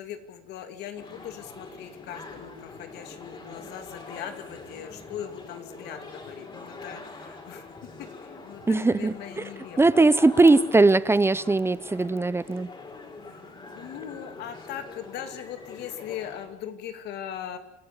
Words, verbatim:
Я не буду же смотреть каждому проходящему в глаза, заглядывать, и что его там взгляд говорит. Ну, это, ну, это, наверное, Ну, это нелепо. если пристально, конечно, имеется в виду, наверное. Ну, а так, даже вот если э, в других э,